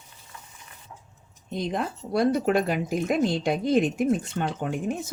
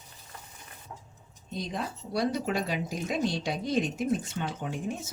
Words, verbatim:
ಈಗ ಒಂದು ಕೂಡ ಗಂಟಿಲ್ಲದೆ ನೀಟಾಗಿ ಈ ರೀತಿ ಮಿಕ್ಸ್ ಮಾಡ್ಕೊಂಡಿದ್ದೀನಿ.